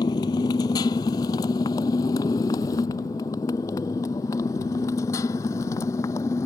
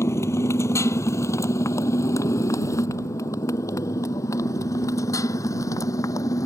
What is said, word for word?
(no speech)